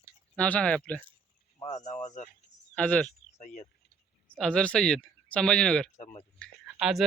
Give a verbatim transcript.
नाव सांगा आपलं. माझं नाव अजर अजर सय्यद अजर सय्यद संभाजीनगर संभाजीनगर. आज